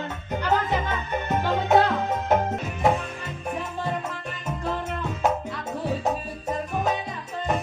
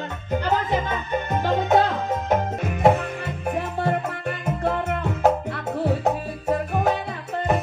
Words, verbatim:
(no speech)